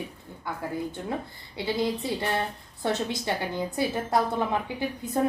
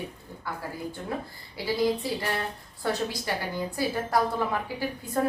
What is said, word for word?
আকারে, এই জন্য এটা নিয়েছি। এটা ছয়শো বিশ টাকা নিয়েছে। এটা তালতলা মার্কেটের পিছনে